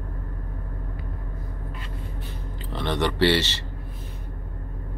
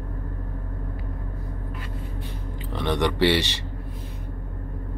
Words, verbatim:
Another page.